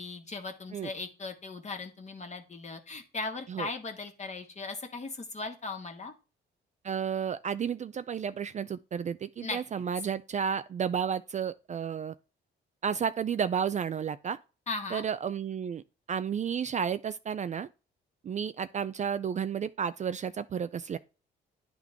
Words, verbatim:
की जेव्हा तुमचं हं. एक अ, ते उदाहरण तुम्ही मला दिलं, त्यावर हो. काय बदल करायचे असं काही सुचवाल का हो मला? अ, आधी मी तुमच्या पहिल्या प्रश्नाचं उत्तर देते, की त्या नक्कीच. समाजाच्या दबावाचं अ, असा कधी दबाव जाणवला का? हां, हां. तर अं, आम्ही शाळेत असताना ना, मी आता आमच्या दोघांमध्ये पाच वर्षाचा फरक असल्या